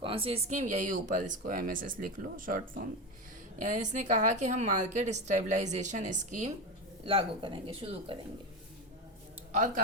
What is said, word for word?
कौन सी स्कीम, यही ऊपर इसको एम एस एस लिख लो शॉर्ट फॉर्म। यानी इसने कहा कि हम मार्केट स्टेबलाइजेशन स्कीम लागू करेंगे, शुरू करेंगे और